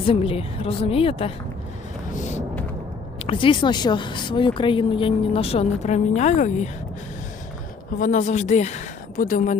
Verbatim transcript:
землі, розумієте? Звісно, що свою країну я ні на що не проміняю, і вона завжди буде в мене